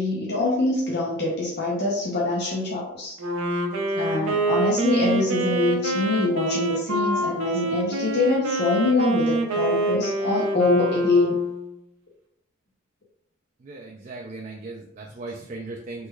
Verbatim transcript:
It all feels grounded despite the supernatural chaos. And honestly, every season leaves me rewatching the scenes, analyzing every detail, and falling in love with the characters all over again. Yeah, exactly. And I guess that's why Stranger Things